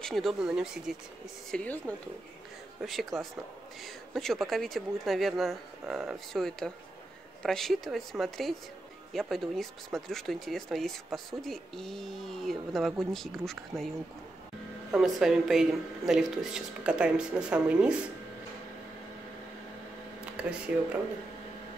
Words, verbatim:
Очень удобно на нем сидеть. Если серьезно, то вообще классно. Ну что, пока Витя будет, наверное, все это просчитывать, смотреть, я пойду вниз, посмотрю, что интересного есть в посуде и в новогодних игрушках на елку. А мы с вами поедем на лифту, сейчас покатаемся на самый низ. Красиво, правда?